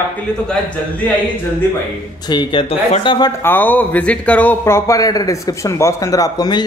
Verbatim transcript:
आपके लिए तो गाइस जल्दी आइए, जल्दी पाइए। ठीक है, तो फटाफट आओ, विजिट करो। प्रॉपर एड्रेस डिस्क्रिप्शन बॉक्स के अंदर आपको मिल